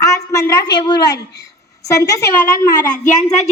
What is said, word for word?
आज पंधरा फेब्रुवारी संत सेवालाल महाराज यांचा